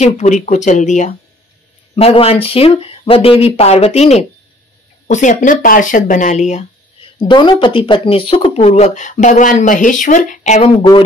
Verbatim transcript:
शिवपुरी को चल दिया। भगवान शिव व देवी पार्वती ने उसे अपना पार्षद बना लिया। दोनों पति पत्नी सुखपूर्वक भगवान महेश्वर एवं गौरी